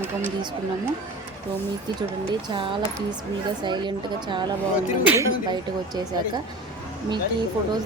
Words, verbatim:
కుంకుమ తీసుకున్నాము. రోమికి చూడండి చాలా పీస్ఫుల్గా సైలెంట్గా చాలా బాగుందండి బయటకు వచ్చేసాక. మీకు ఈ ఫొటోస్